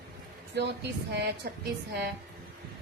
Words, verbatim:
चौंतीस है, छत्तीस है,